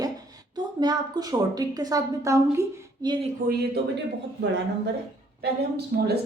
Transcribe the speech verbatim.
है। तो मैं आपको शॉर्ट ट्रिक के साथ बताऊंगी। ये देखो, ये तो बेटे बहुत बड़ा नंबर है, पहले हम स्मॉलेस्ट